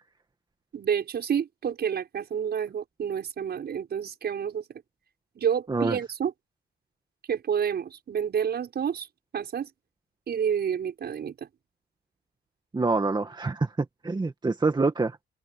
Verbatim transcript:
De hecho, sí, porque la casa nos la dejó nuestra madre. Entonces, ¿qué vamos a hacer? Yo Ah, pienso que podemos vender las dos casas y dividir mitad y mitad. no, no, no. Tú estás loca.